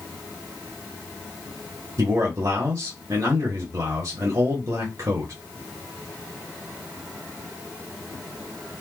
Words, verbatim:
He wore a blouse, and under his blouse, an old black coat.